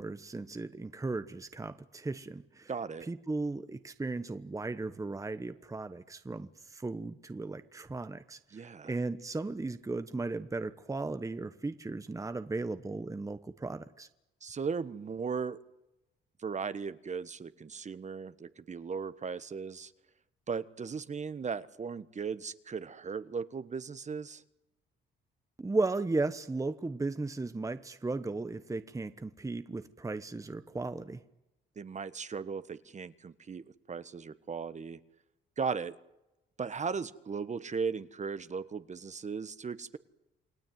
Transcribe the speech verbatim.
since it encourages competition. Got it. People experience a wider variety of products from food to electronics, Yeah. and some of these goods might have better quality or features not available in local products. So there are more variety of goods for the consumer. There could be lower prices. But does this mean that foreign goods could hurt local businesses? Well, yes, local businesses might struggle if they can't compete with prices or quality. They might struggle if they can't compete with prices or quality. Got it. But how does global trade encourage local businesses to expand?